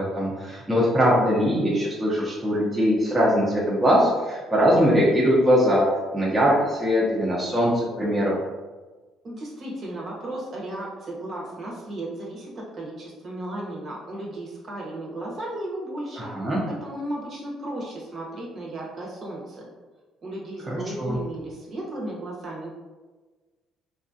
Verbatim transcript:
там. Но вот правда ли, я еще слышу, что у людей с разным цветом глаз по-разному реагируют глаза на яркий свет или на солнце, к примеру. Действительно, вопрос реакции глаз на свет зависит от количества меланина. У людей с карими глазами его больше, Ага, поэтому им обычно проще смотреть на яркое солнце. У людей с хорошо. голубыми или светлыми глазами